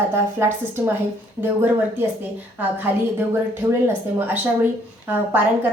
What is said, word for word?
आता flat system आहे, देवघर वरती असते, खाली देवघर ठेवलेलं नसते, मग अशा वेळी पारायण